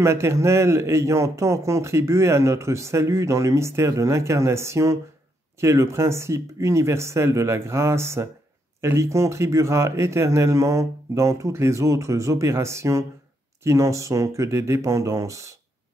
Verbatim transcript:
maternelle ayant tant contribué à notre salut dans le mystère de l'incarnation, qui est le principe universel de la grâce, elle y contribuera éternellement dans toutes les autres opérations qui n'en sont que des dépendances.